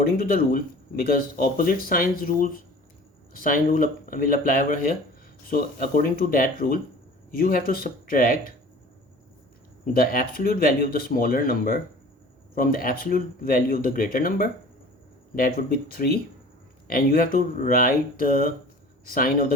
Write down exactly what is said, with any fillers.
according to the rule, because opposite signs rules sign rule will apply over here. So according to that rule, you have to subtract the absolute value of the smaller number from the absolute value of the greater number. That would be three, and you have to write the sign of the